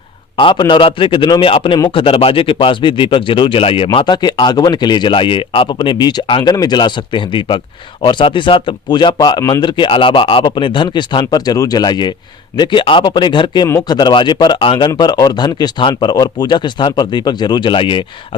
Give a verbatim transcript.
आप नवरात्रि के दिनों में अपने मुख्य दरवाजे के पास भी दीपक जरूर जलाइए, माता के आगमन के लिए जलाइए। आप अपने बीच आंगन में जला सकते हैं दीपक, और साथ ही साथ पूजा मंदिर के अलावा आप अपने धन के स्थान पर जरूर जलाइए। देखिए, आप अपने घर के मुख्य दरवाजे पर, आंगन पर और धन के स्थान पर और पूजा के स्थान पर दीपक जरूर जलाइए।